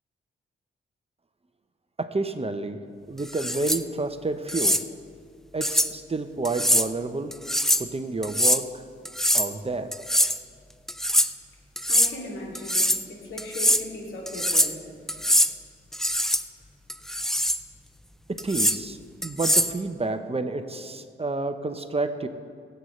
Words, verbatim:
Occasionally, with a very trusted few, it's still quite vulnerable putting your work out there. I can imagine. It's like showing a piece of yourself. It is, but the feedback when it's uh, constructive